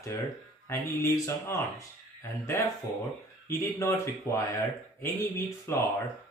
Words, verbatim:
and he lives on alms, and therefore he did not require any wheat flour